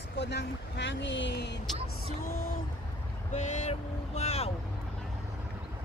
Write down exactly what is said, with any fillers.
Ko ng hangin. Super wow.